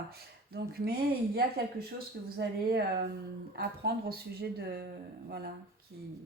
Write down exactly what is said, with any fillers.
Donc, mais il y a quelque chose que vous allez euh, apprendre au sujet de, voilà, qui,